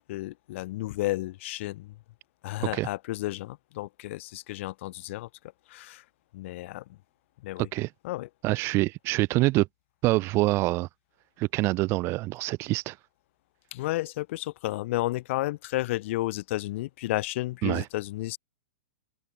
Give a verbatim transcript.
la nouvelle Chine Ok, à, à plus de gens. Donc, euh, c'est ce que j'ai entendu dire, en tout cas. Mais, euh, mais oui. ok. Ah oui. Ah, je suis, je suis étonné de pas voir euh, le Canada dans le, dans cette liste. Ouais, c'est un peu surprenant. Mais on est quand même très relié aux États-Unis. Puis la Chine, puis les Ouais. États-Unis,